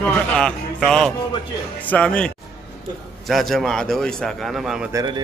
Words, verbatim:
اه تعال سامي جا جماعة دوي ساكانا مع مدري